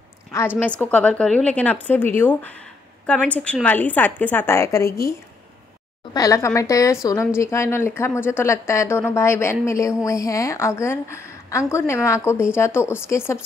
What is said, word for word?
आज मैं इसको कवर कर रही हूँ, लेकिन अब से वीडियो कमेंट सेक्शन वाली साथ के साथ आया करेगी। तो पहला कमेंट है सोनम जी का। इन्होंने लिखा, मुझे तो लगता है दोनों भाई बहन मिले हुए हैं। अगर अंकुर ने माँ को भेजा तो उसके सब